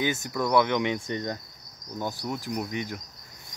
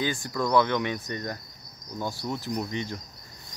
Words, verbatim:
Esse provavelmente seja o nosso último vídeo